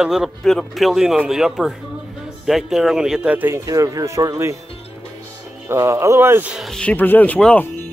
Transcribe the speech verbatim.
A little bit of peeling on the upper deck there. I'm going to get that taken care of here shortly. Uh, otherwise, she presents well.